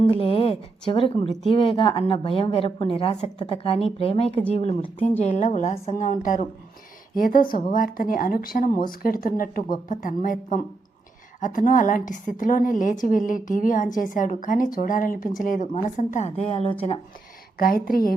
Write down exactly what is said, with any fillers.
ఉందిలే, చివరికి మృత్యువేగా అన్న భయం, వెరపు, నిరాసక్తత. కానీ ప్రేమైక జీవులు మృత్యుంజయుల్లా ఉల్లాసంగా ఉంటారు. ఏదో శుభవార్తని అనుక్షణం మోసుకెడుతున్నట్టు గొప్ప తన్మయత్వం. అతను అలాంటి స్థితిలోనే లేచి వెళ్ళి టీవీ ఆన్ చేశాడు. కానీ చూడాలనిపించలేదు. మనసంతా అదే ఆలోచన. గాయత్రి